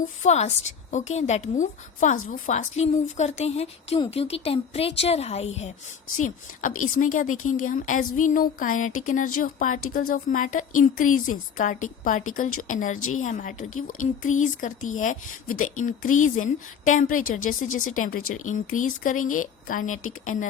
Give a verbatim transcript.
Fast, okay, that move fast, वो fastly move करते हैं। क्यों? क्योंकि टेम्परेचर हाई है। सी, अब इसमें क्या देखेंगे हम, as we know kinetic energy of particles of matter increases, particle जो एनर्जी है मैटर की वो इंक्रीज करती है with the increase in temperature. जैसे जैसे टेम्परेचर इंक्रीज करेंगे काइनेटिक एनर्जी